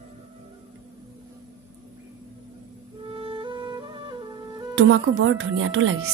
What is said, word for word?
তোমাকো বৰ ধুনীয়াটো লাগিছে